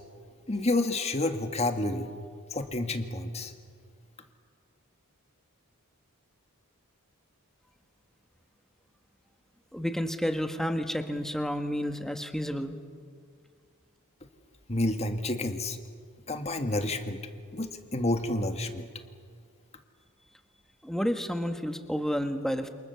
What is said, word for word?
You give us a shared vocabulary for tension points. We can schedule family check ins around meals as feasible. Mealtime chickens combine nourishment with emotional nourishment. What if someone feels overwhelmed by the